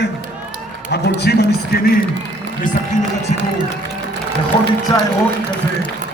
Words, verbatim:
הבולג'ים המסכנים מסכנים את הציבור. בכל מבצע הירואי כזה